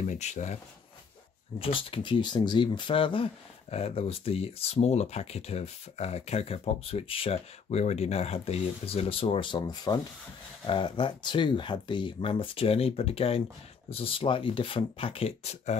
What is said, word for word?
image there. And just to confuse things even further, uh, there was the smaller packet of uh, Cocoa Pops, which uh, we already know had the Basilosaurus on the front. Uh, that too had the Mammoth Journey, but again, there's a slightly different packet uh,